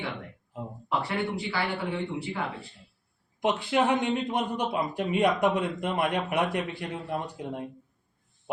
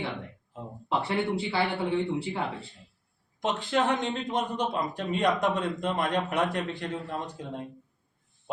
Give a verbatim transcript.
करताय पक्षाने तुमची काय दखल घ्यावी, तुमची काय अपेक्षा आहे? पक्ष हा नेहमी तुम्हाला सांगतो, आमच्या मी आतापर्यंत माझ्या फळाची अपेक्षा घेऊन कामच केलं नाही.